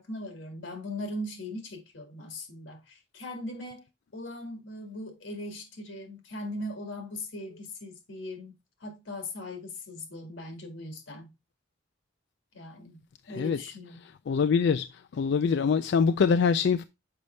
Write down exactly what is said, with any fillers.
farkına varıyorum. Ben bunların şeyini çekiyorum aslında. Kendime olan bu eleştirim, kendime olan bu sevgisizliğim, hatta saygısızlığım bence bu yüzden. Yani öyle Evet, düşünüyorum. olabilir, olabilir ama sen bu kadar her şeyin